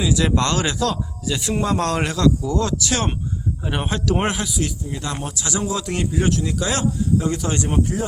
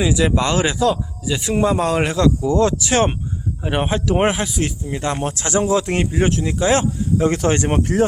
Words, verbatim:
이제 마을에서 이제 승마 마을 해갖고 체험 이런 활동을 할 수 있습니다. 뭐 자전거 등이 빌려주니까요. 여기서 이제 뭐 빌려